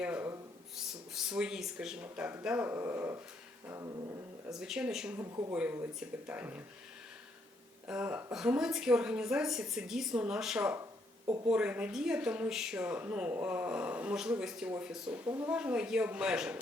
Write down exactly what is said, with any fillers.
в своїй, скажімо так, да, звичайно, що ми обговорювали ці питання. Громадські організації – це дійсно наша опора і надія, тому що ну, можливості Офісу Уповноваженого є обмежені.